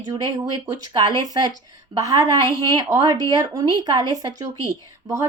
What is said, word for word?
जुड़े हुए कुछ काले सच बाहर आए हैं और डियर उन्हीं काले सचों की बहुत